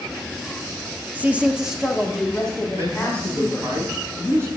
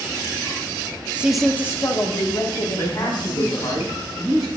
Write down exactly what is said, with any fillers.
Ceasing to struggle with the rest of the capacity.